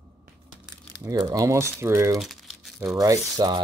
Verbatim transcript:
We are almost through the right side.